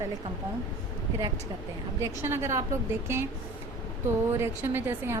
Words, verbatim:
पहले compound react करते हैं। अब रिएक्शन अगर आप लोग देखें तो रिएक्शन में जैसे यहाँ